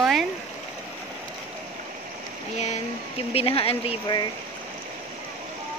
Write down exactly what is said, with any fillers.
Ayan, yung Binahaan River.